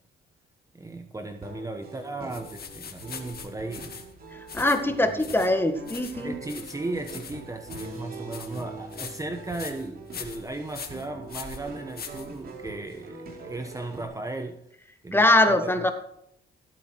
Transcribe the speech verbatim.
eh, cuarenta mil habitantes, por ahí. Ah, chica, chica es, sí, sí. Es chi sí, es chiquita, sí, es más o menos. No, cerca del, del, hay una ciudad más grande en el sur que es San Rafael. Claro, San Rafael.